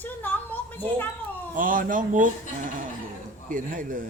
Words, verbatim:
ชื่อน้องมุกไม่ใช่น้ำโมอ๋อน้องมุกเปลี่ยนให้เลย